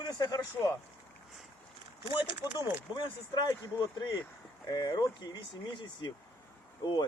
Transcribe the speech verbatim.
Буде все хорошо. Тому я так подумав, бо в мене сестра, якій було три роки і вісім місяців.